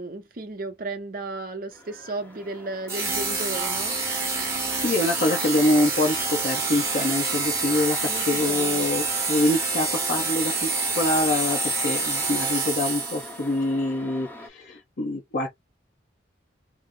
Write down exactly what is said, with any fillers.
un figlio prenda lo stesso hobby del, del genitore, no? Sì, è una cosa che abbiamo un po' riscoperto insieme, nel senso che io la facevo, ho iniziato a farlo da piccola perché arrivo da un posto di quattro